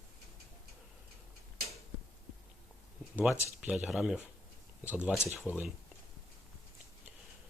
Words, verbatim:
двадцять п'ять грамів за двадцять хвилин.